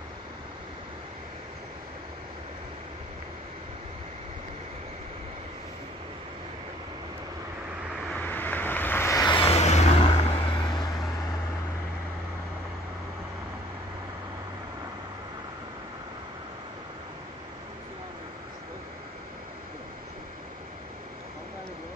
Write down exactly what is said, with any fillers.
(no speech)